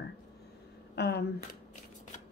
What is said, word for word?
Um,